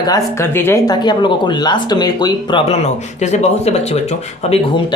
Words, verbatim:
आगाज कर दिया जाए ताकि आप लोगों को लास्ट में कोई प्रॉब्लम ना हो। जैसे बहुत से बच्चे बच्चों अभी घूमता